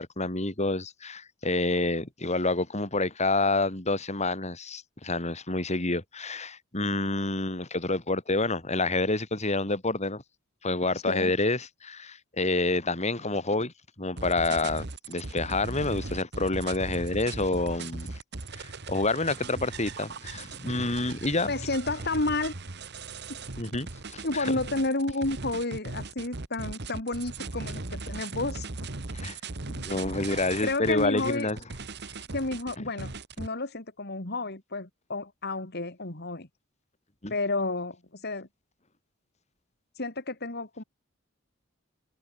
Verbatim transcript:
con amigos. Eh, igual lo hago como por ahí cada dos semanas, o sea, no es muy seguido. Mm, ¿qué otro deporte? Bueno, el ajedrez se considera un deporte, ¿no? Juego harto Sí. ajedrez, eh, también como hobby, como para despejarme, me gusta hacer problemas de ajedrez o, o jugarme una que otra partidita. Mm, y ya. Me siento hasta mal Ujú. por no tener un, un hobby así tan, tan bonito como el que tenés vos. No, pues gracias, Creo pero que mi igual el hobby, gimnasio. que mi ho- bueno, no lo siento como un hobby, pues, o- aunque un hobby, Ujú. pero, o sea, siento que tengo como